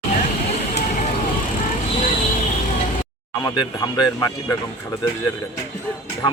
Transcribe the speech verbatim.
আমাদের ধামরাইয়ের মাটি বেগম খালেদা জিয়ার গাড়ি।